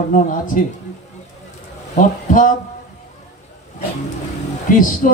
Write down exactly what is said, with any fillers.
বর্ণনা আছে, অর্থাৎ কৃষ্ণ